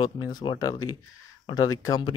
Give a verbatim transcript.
Means what are the what are the company